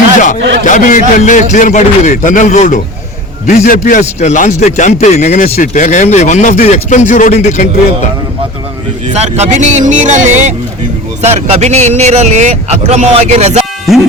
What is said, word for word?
ನಿಮಿಷ ಕ್ಯಾಬಿನೆಟ್ ಅಲ್ಲಿ ಕ್ಲಿಯರ್ ಮಾಡಿದಿರಿ tunnel road. BJP launch A campaign against it. ಯಾಕಂದ್ರೆ one of the expensive road in the country ಅಂತ. Sir Kabini ಹಿನ್ನೀರಲ್ಲಿ sir Kabini ಹಿನ್ನೀರಲ್ಲಿ ಅಕ್ರಮವಾಗಿ